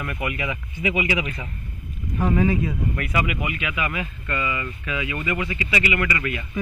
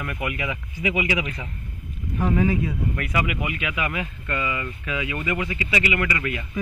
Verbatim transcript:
हमें कॉल किया था। किसने कॉल किया था भाई साहब? हाँ मैंने किया था। भाई साहब ने कॉल किया था हमें। ये उदयपुर से कितना किलोमीटर भैया?